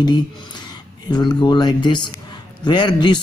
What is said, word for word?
it will go like this, where this